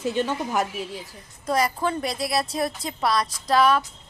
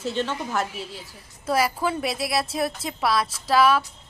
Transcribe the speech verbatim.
সেই জন্য ওকে ভাত দিয়ে দিয়েছে। তো এখন বেজে গেছে হচ্ছে পাঁচটা